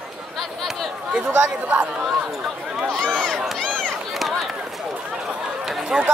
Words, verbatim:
Gitu kan, gitu kan. Suka